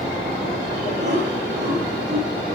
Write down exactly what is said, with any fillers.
(no speech)